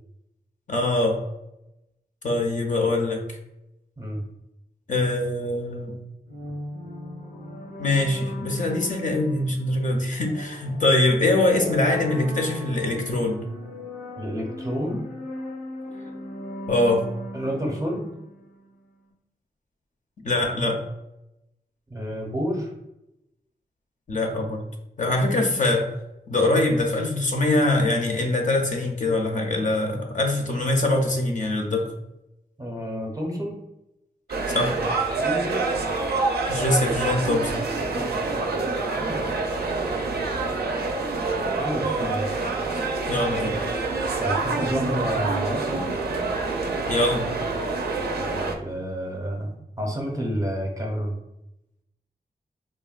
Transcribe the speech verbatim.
اه طيب اقول لك. مم. آه ماشي، بس دي سهلة قوي، مش الدرجة دي. طيب ايه هو اسم العالم اللي اكتشف الالكترون؟ الإلكترون. اه. الرذرفورد. لا لا. آه بور. لا برضه على فكرة، في ده قريب، ده في ألف وتسعمية يعني، إلا ثلاث سنين كده ولا حاجة، إلا ألف وثمانمائة وسبعة وتسعين يعني للدقة. آه تومسون. صح. جوزيف جون تومسون. ماشي. يلا. هديك نظام عاصمة. يلا. آه عاصمة الكاميرون.